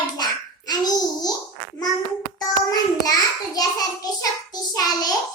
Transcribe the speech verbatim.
आणि मग तो म्हणला तुझ्यासारखे शक्तिशाली